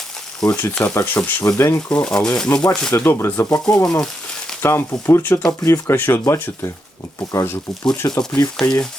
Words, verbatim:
Хочеться так, щоб швиденько, але, ну бачите, добре запаковано. Там пупирчата плівка, що от бачите, от покажу, пупирчата плівка є.